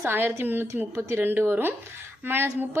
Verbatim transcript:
ஆயிரத்தி முந்நூற்றி முப்பத்தி ரெண்டு வரும். மைனஸ் முப்பத்தி